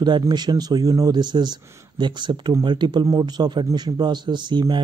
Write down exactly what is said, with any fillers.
to the admission. So you know this is the accept to multiple modes of admission process, C MAT,